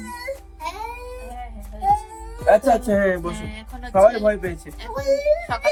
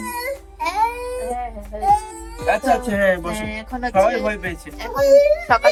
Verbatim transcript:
আচ্ছা আচ্ছা হ্যাঁ বসো, সবাই ভয় পেয়েছে।